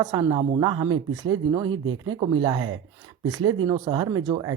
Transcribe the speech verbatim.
सा नमूना हमें पिछले दिनों ही देखने को मिला है। पिछले दिनों शहर में जो